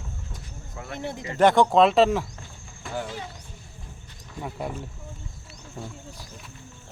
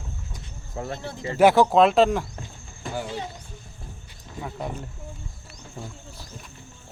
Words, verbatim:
দেখো কলটা না, হ্যাঁ ওই না করলে হ্যাঁ